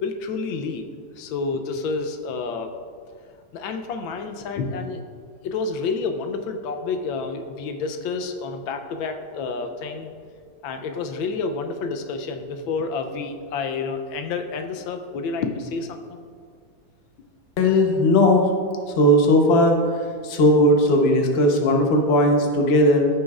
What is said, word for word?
will truly lead. So this is, uh, and from my side, and it, it was really a wonderful topic. Uh, we discussed on a back-to-back uh, thing, and it was really a wonderful discussion. Before uh, we, I you know, end end this up, would you like to say something? Well, no. So so far so good. So we discussed wonderful points together.